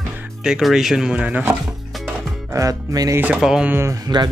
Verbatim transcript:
decoration muna, no? At may naisip akong gagawin